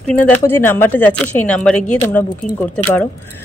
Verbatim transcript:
স্ক্রিনে দেখো যে নাম্বারটা যাচ্ছে সেই নাম্বারে গিয়ে তোমরা বুকিং করতে পারো।